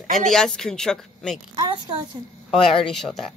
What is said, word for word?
And the ice cream truck make. And a skeleton. Oh, I already showed that.